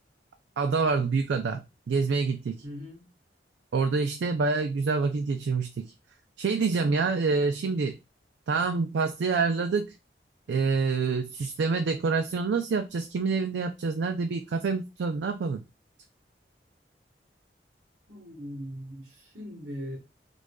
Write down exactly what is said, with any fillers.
ada vardı, büyük ada. Gezmeye Hı gittik. hı. Orada işte bayağı güzel vakit geçirmiştik. Şey diyeceğim ya, e, şimdi tamam, pastayı ayarladık. E, süsleme dekorasyon nasıl yapacağız? Kimin evinde yapacağız? Nerede, bir kafe mi tutalım? Ne yapalım? Hmm, Şimdi